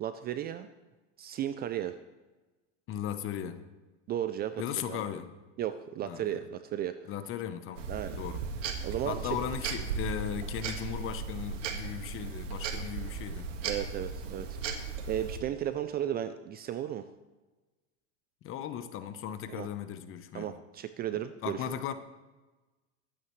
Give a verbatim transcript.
Latvia, Sim Kariyev. Latvia. Doğru cevap Ya da Atatürk abi. Sokavya. Yok, Ha. Latvia, Latvia. Latvia mı? Tamam. Evet. Doğru. O zaman Hatta şey, oranın ki, e, kendi cumhurbaşkanı gibi bir şeydi. Başkanı gibi bir şeydi. evet evet evet. Ee, benim telefonum çalıyordu, ben gitsem olur mu? Ya olur, tamam. Sonra tekrar Tamam. devam ederiz görüşmeye. Tamam. Teşekkür ederim. Aklına Görüşürüz. takılan